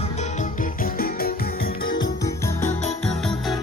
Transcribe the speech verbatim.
(no speech)